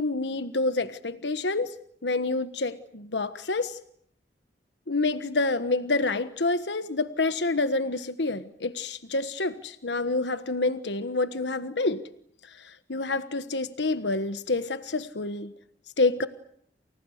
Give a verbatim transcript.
meet those expectations, when you check boxes, makes the make the right choices, the pressure doesn't disappear. It sh- just shifts. Now you have to maintain what you have built. You have to stay stable, stay successful, stay